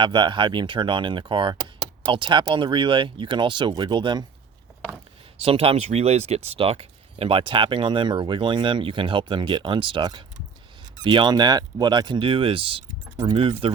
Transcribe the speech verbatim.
have that high beam turned on in the car. I'll tap on the relay. You can also wiggle them. Sometimes relays get stuck, and by tapping on them or wiggling them, you can help them get unstuck. Beyond that, what I can do is remove the